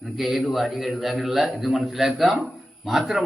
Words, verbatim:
നിങ്ങൾക്ക് ഏത് വാചകം എഴുതാനുള്ള ഇത് മനസ്സിലാക്കാം മാത്രം